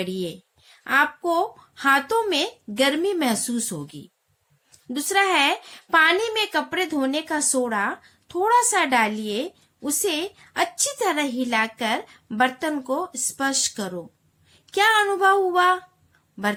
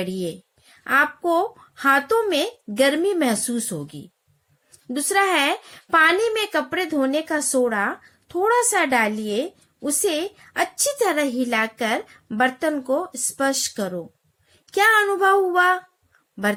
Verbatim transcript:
करिए, आपको हाथों में गर्मी महसूस होगी। दूसरा है पानी में कपड़े धोने का सोडा थोड़ा सा डालिए, उसे अच्छी तरह हिलाकर बर्तन को स्पर्श करो। क्या अनुभव हुआ?